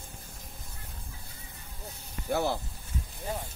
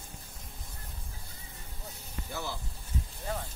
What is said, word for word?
Java. Java.